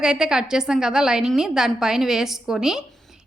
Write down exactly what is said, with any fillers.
అయితే కట్ చేస్తాం కదా లైనింగ్ని దానిపైన వేసుకొని